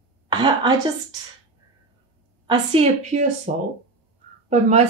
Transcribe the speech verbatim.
I, I just, I see a pure soul, but most